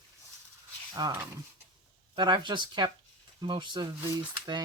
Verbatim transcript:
Um, but I've just kept most of these things.